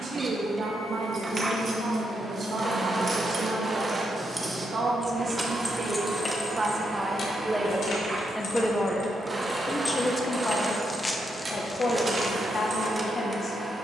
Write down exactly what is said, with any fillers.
Classify, label, and put in order. Each of its components, like toilet, bathroom, and chemist,